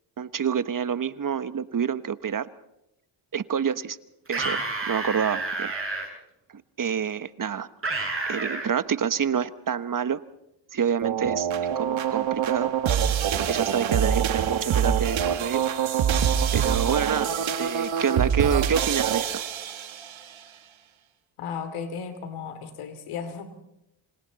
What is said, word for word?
un chico que tenía lo mismo y lo tuvieron que operar. Escoliosis, eso, no me acordaba. Eh, nada, el pronóstico en sí no es tan malo, sí obviamente es, es como complicado, porque ya sabes que tenés que tener mucha terapia de por medio. Pero bueno, nada, eh, ¿qué onda? ¿Qué, qué opinas de esto? Ah, ok, tiene como historicidad, ¿no?